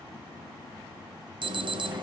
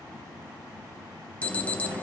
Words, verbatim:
(no speech)